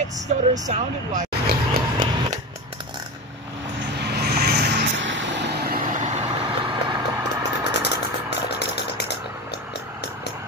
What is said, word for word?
that stutter sounded like.